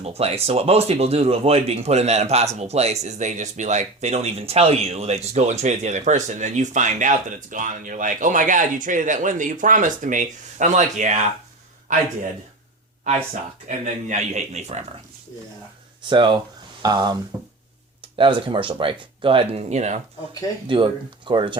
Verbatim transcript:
place. So what most people do to avoid being put in that impossible place is they just be like, they don't even tell you, they just go and trade it to the other person, and then you find out that it's gone, and you're like, oh my god, you traded that win that you promised to me. And I'm like, yeah, I did. I suck. And then now you hate me forever. Yeah. So, um, that was a commercial break. Go ahead and, you know, okay. do a quarter turn.